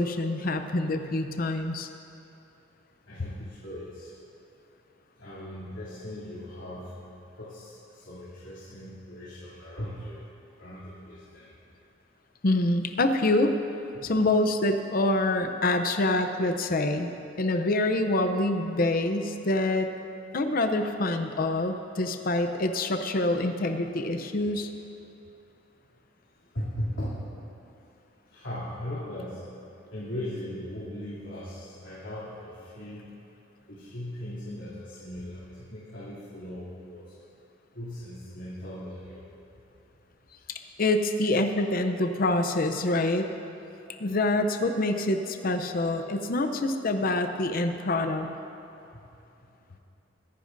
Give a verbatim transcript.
happened a few times. So it's I'm guessing you have got some interesting decoration around your around the place then. Mhm. A few symbols that are abstract, let's say, in a very wobbly base that I'm rather fond of, despite its structural integrity issues. Ha, I love that. Embrace the wobbly verse. I have a few a few painting that are similar, technically full of but good sentimental value. It's the effort and the process, right? That's what makes it special. It's not just about the end product.